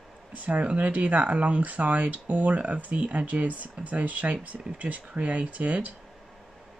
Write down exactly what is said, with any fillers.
So I'm going to do that alongside all of the edges of those shapes that we've just created.